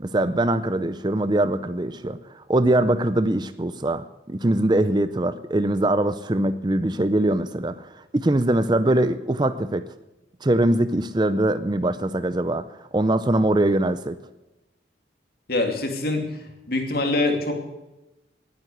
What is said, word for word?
Mesela ben Ankara'da yaşıyorum, o Diyarbakır'da yaşıyor. O Diyarbakır'da bir iş bulsa, ikimizin de ehliyeti var. Elimizde araba sürmek gibi bir şey geliyor mesela. İkimiz de mesela böyle ufak tefek çevremizdeki işlerde mi başlasak acaba? Ondan sonra mı oraya yönelsek? Ya işte sizin büyük ihtimalle çok